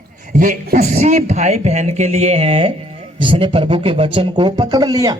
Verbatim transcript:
ये उसी भाई बहन के लिए है जिसने प्रभु के वचन को पकड़ लिया।